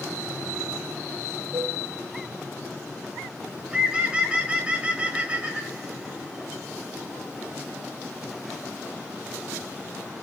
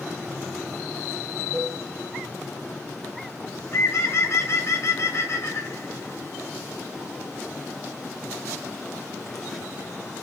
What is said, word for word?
(no speech)